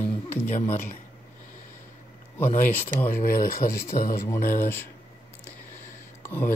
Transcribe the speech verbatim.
llamarle. Bueno, ahí está, os voy a dejar estas dos monedas. Como